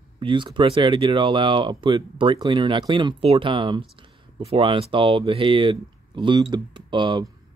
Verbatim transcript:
use compressed air to get it all out. I put brake cleaner in. I clean them four times before I install the head, lube the uh,